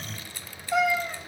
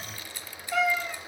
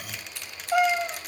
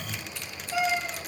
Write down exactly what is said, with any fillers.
(no speech)